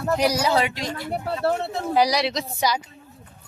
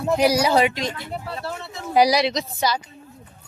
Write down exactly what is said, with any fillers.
ಎಲ್ಲ ಹೊರಟ್ವಿ, ಎಲ್ಲರಿಗೂ ಸಾಕು.